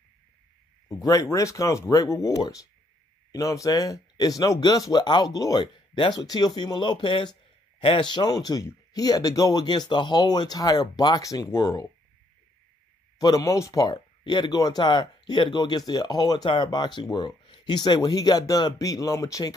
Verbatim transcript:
With great risk comes great rewards. You know what I'm saying? It's no guts without glory. That's what Teofimo Lopez has shown to you. He had to go against the whole entire boxing world. For the most part. He had to go entire, he had to go against the whole entire boxing world. He said when he got done beating Lomachenko